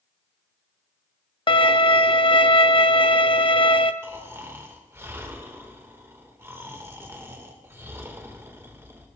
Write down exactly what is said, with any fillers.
(no speech)